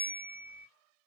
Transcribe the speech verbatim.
(no speech)